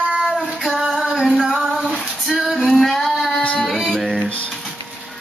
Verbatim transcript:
Tonight.